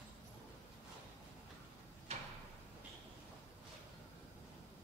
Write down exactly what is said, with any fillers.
(no speech)